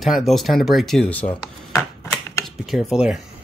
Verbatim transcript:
those tend to break too, so just be careful there.